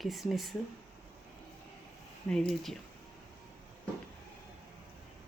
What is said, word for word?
కిస్మిస్ నైవేద్యం.